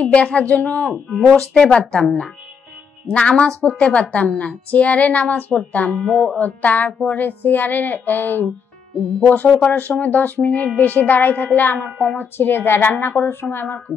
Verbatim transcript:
ব্যথার জন্য বসতে পারতাম না, নামাজ পড়তে পারতাম না, চেয়ারে নামাজ পড়তাম। তারপরে চেয়ারে গোসল করার সময় দশ মিনিট বেশি দাঁড়াই থাকলে আমার কোমর ছিঁড়ে যায়, রান্না করার সময় আমার